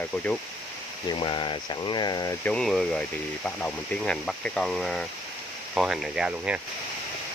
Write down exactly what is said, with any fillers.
cô chú. Nhưng mà sẵn trốn mưa rồi thì bắt đầu mình tiến hành bắt cái con hoa hành này ra luôn ha.